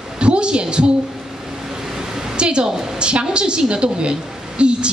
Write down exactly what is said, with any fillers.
凸显出这种强制性的动员以及